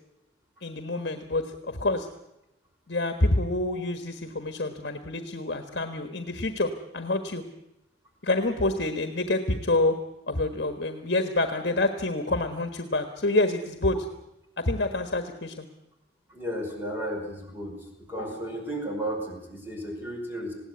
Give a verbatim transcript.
in the moment. But of course, there are people who use this information to manipulate you and scam you in the future and hurt you. You can even post a, a naked picture of, of, of um, years back, and then that thing will come and hunt you back. So yes, it is both. I think that answers the question. Yes, you are right. It's both because when you think about it, it's a security risk